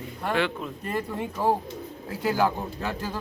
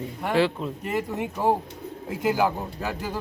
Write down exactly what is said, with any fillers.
ਬਿਲਕੁਲ ਜੇ ਤੁਸੀਂ ਕਹੋ ਇੱਥੇ ਲਾਗੋ ਜਦ ਜਦੋਂ